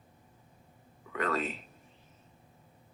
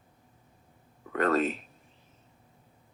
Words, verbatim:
really